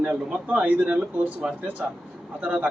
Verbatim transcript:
నెలలు మొత్తం ఐదు నెలల కోర్సు వాడితే చాలు. ఆ తర్వాత